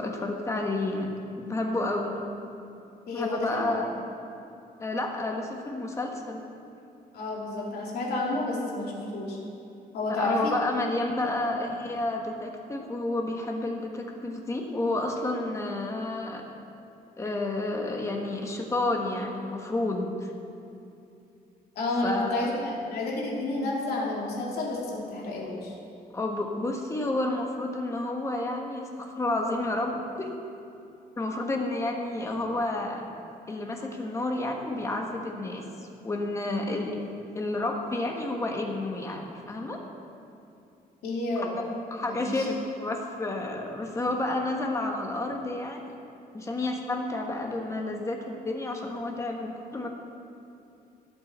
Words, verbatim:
اتفرجت عليه، بحبه قوي. ايه بحب هو ده فيلم بقى. ايه؟ آه لا، آه لسه في المسلسل. اه بالظبط، انا سمعت عنه بس ما شفتوش. هو لا هو تعرفي. بقى مليان بقى، هي ديتكتيف وهو بيحب الديتكتيف دي، وهو اصلا آه آه يعني شيطان يعني المفروض. اه ف انا كنت عايزه عايزاكي تديني نبذه عن المسلسل بس ما تحرقيهوش. أو ب- بصي، هو المفروض ان هو يعني استغفر الله العظيم يا رب. المفروض ان يعني هو اللي ماسك النار يعني وبيعذب الناس، وان ال- الرب يعني هو ابنه، يعني فاهمة؟ حاجة ايه حاجة شرك. ماشي. بس بس هو بقى نزل على الأرض يعني عشان يستمتع بقى بملذات الدنيا، عشان هو تعب من كتر ما